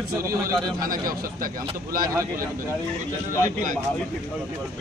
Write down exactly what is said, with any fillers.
थाना की आवश्यकता है, हम तो बुला